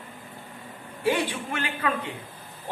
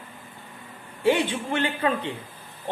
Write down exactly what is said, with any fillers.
এই যুগ্ম ইলেকট্রনকে